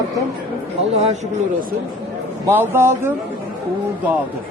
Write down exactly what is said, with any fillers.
Allah'a şükürler olsun. Bal da aldım, uğur da aldım.